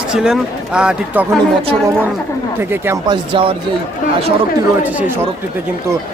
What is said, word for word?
ছিলেন ঠিক তখনই মৎস্য ভবন থেকে ক্যাম্পাস যাওয়ার যেই সড়কটি রয়েছে সেই সড়কটিতে কিন্তু